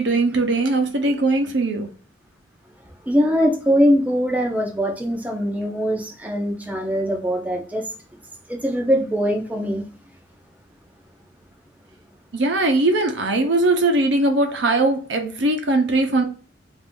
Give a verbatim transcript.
Doing today? How's the day going for you? Yeah, it's going good. I was watching some news and channels about that. Just it's, it's a little bit boring for me. Yeah, even I was also reading about how every country fun-